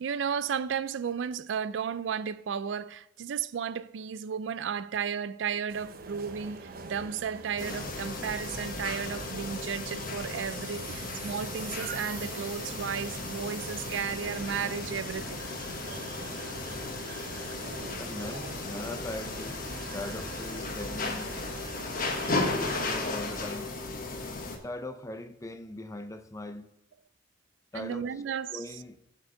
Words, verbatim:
You know, sometimes the women uh, don't want a power, they just want a peace. Women are tired, tired of proving themselves, tired of comparison, tired of being judged for every small things and the clothes wise, voices, career, marriage, everything. But now, now I'm tired too. Tired of feeling pregnant all the time. Tired of hiding pain behind a smile. And Tired the of men are s- showing